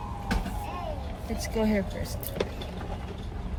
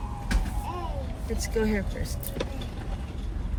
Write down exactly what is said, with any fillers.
Let's go here first.